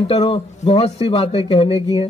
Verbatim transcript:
बहुत सी बातें कहने की हैं।